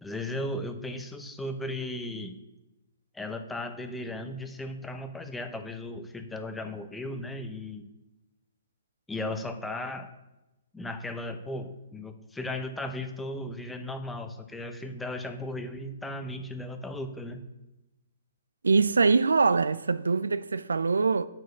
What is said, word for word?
Às vezes eu, eu penso sobre ela tá delirando de ser um trauma pós-guerra. Talvez o filho dela já morreu, né? E, e ela só tá naquela, pô, meu filho ainda tá vivo, tô vivendo normal. Só que aí o filho dela já morreu e tá, a mente dela tá louca, né? Isso aí rola, essa dúvida que você falou